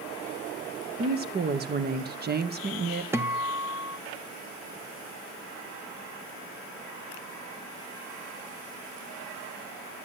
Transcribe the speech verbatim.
These boys were named James McNitt,